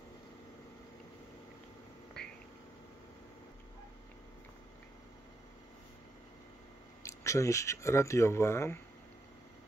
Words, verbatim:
Część radiowa.